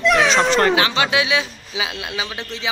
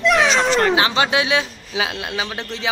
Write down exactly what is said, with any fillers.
সব সময় নাম্বারটা হইলে নাম্বারটা কই